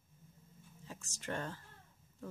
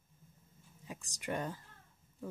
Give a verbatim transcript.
extra